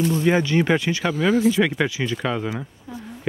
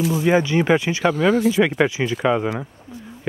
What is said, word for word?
No viadinho, pertinho de casa. Mesmo que a gente tiver aqui pertinho de casa, né? Uhum.